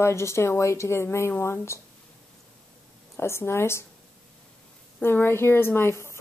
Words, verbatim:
I just didn't wait to get the main ones. That's nice. And then right here is my